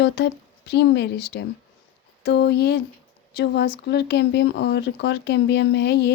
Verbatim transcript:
चौथा pre meristem. तो ये जो वास्कुलर कैम्बियम और कॉर कैम्बियम है ये